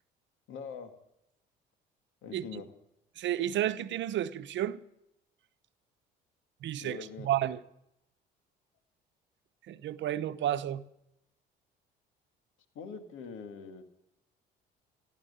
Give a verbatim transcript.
No, ahí sí Y, no. sí, ¿y sabes qué tiene en su descripción? A ver, dime. Bisexual. Yo por ahí no paso. Pues ponle que